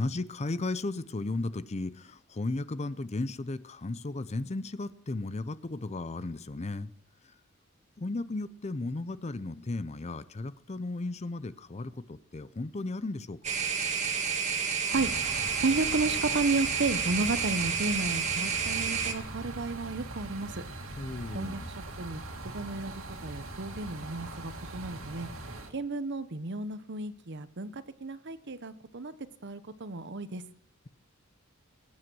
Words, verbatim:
同じ海外小説を読んだ時、翻訳版と原書で感想が全然違って盛り上がったことがあるんですよね。翻訳によって物語のテーマやキャラクターの印象まで変わることって本当にあるんでしょうか？はい。翻訳の仕方によって物語のテーマやキャラクターの印象が変わる場合はよくあります。お翻訳者ごとに言葉の選び方や表現のニュアンスが異なるため、原文の微妙な雰囲気や文化的な背景が異なって伝わることも多いです。